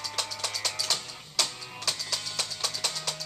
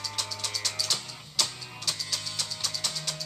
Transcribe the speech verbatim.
(no speech)